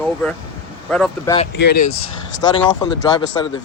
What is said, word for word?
over. Right off the bat, here it is. Starting off on the driver's side of the